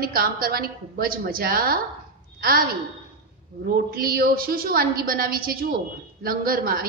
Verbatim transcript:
કામ કરવાની ખૂબ જ મજા આવી. રોટલીઓ શું શું વાનગી બનાવી છે જુઓ લંગરમાં.